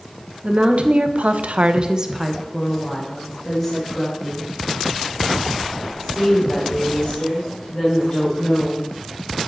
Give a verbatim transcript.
The mountaineer puffed hard at his pipe for a while, then said gruffly, "Seems that way, mister. Them that don't know."